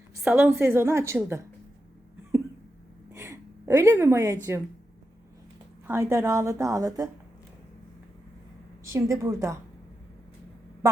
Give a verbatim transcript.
Salon sezonu açıldı. Öyle mi Mayacığım? Haydar ağladı ağladı. Şimdi burada.